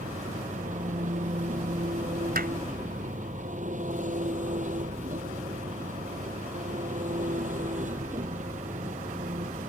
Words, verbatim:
(no speech)